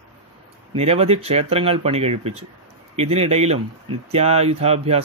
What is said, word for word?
നിരവധി ക്ഷേത്രങ്ങൾ പണികഴിപ്പിച്ചു. ഇതിനിടയിലും നിത്യായുധാഭ്യാസം